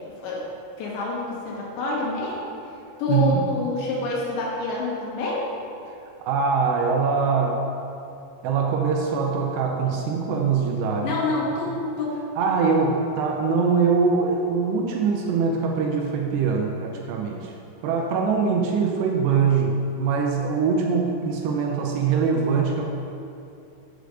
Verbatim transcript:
Fez aula no conservatório mesmo? Tu, uhum. tu chegou a estudar piano também? Ah, ela, ela começou a tocar com cinco anos de idade. Não, não, tu... tu... Ah, eu... Tá, não, eu... O último instrumento que eu aprendi foi piano, praticamente. Pra, pra não mentir, foi banjo. Mas o último instrumento, assim, relevante que eu